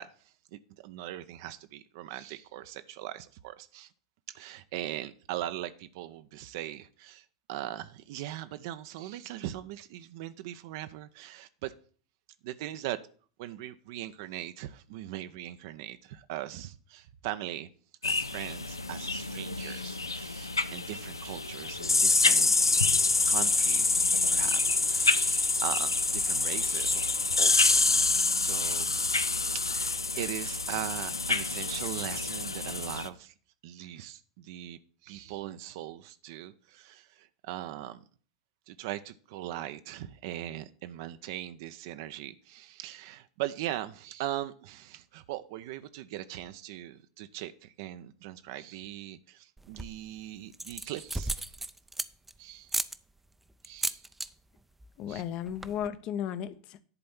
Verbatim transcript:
it, not everything has to be romantic or sexualized, of course. And a lot of like people will be say, uh, "Yeah, but no, soulmates are soulmates is meant to be forever." But the thing is that when we reincarnate, we may reincarnate as family, as friends, as strangers in different cultures, in different countries, perhaps um, different races also. So it is uh, an essential lesson that a lot of these the people and souls do, um, to try to collide and, and maintain this energy. But yeah, um, well, were you able to get a chance to to check and transcribe the the the clips? Well, I'm working on it.